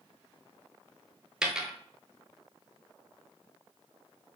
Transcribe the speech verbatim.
(no speech)